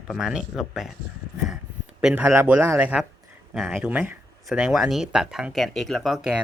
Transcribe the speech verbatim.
ประมาณนี้ลบแปดอ่าเป็นพาราโบลาอะไรครับหงายถูกไหมแสดงว่าอันนี้ตัดทั้งแกน x แล้วก็แกน